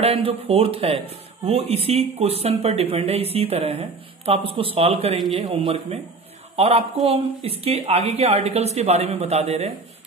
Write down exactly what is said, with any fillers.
And जो fourth है वो इसी क्वेश्चन पर डिपेंड है, इसी तरह है, तो आप उसको सॉल्व करेंगे होमवर्क में। और आपको हम इसके आगे के आर्टिकल्स के बारे में बता दे रहे हैं।